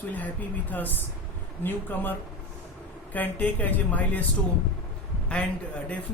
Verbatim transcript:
will happy with us. Newcomer can take as a milestone, and uh, definitely